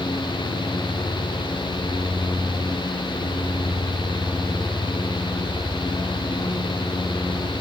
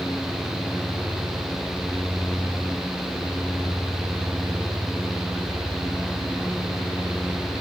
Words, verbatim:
(no speech)